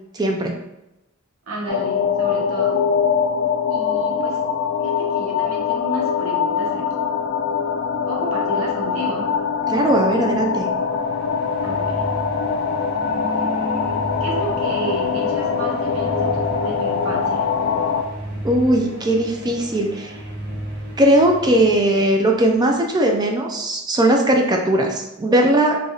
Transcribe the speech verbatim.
siempre. Ándale, sobre todo. Y pues fíjate que yo también tengo unas preguntas aquí. ¿Puedo compartirlas contigo? Claro, a ver, adelante. A ver, mm, ¿qué es lo que echas más de menos de tu, de tu infancia? Uy, qué difícil. Creo que lo que más echo de menos son las caricaturas. Verla